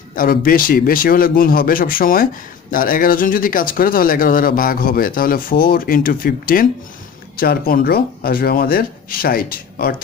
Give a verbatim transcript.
আরও বেশি বেশি হলে গুণ হবে সব সময়। আর এগারো জন যদি কাজ করে তাহলে এগারো দ্বারা ভাগ হবে, তাহলে ফোর ইন্টু ফিফটিন চার পনেরো আসবে আমাদের ষাট, অর্থাৎ